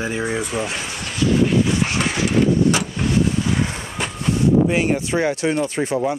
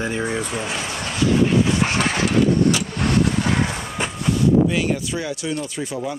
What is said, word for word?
that area as well. Being a three oh two, not three five one.